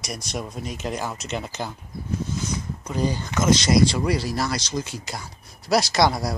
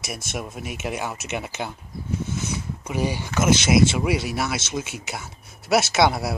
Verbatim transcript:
tin, so if I need to get it out again I can. But uh, I've got to say, it's a really nice looking can. It's the best can I've ever